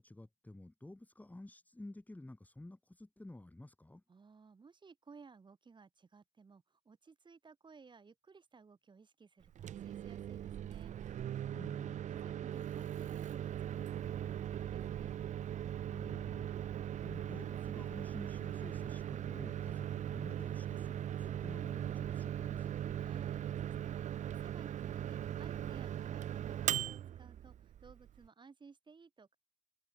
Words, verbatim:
違っても動物が安心できるなんかそんなコツってのはありますか？ああ、もし声や動きが違っても、落ち着いた声やゆっくりした動きを意識すると安心しやすいですね。家族やパートナーとの時間も効果的ですね。動物が安心しやすい接し方で家族が安定しやすいコツっていうのがあるかもしれないですね。はい。そしたら、そばにいてねと合図や声かけを自然に使うと、動物も安心していいと